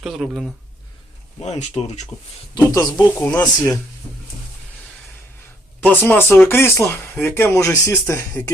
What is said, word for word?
Зроблено. Маємо шторочку. Тут а збоку у нас є пластмасове крісло, в яке може сісти якийсь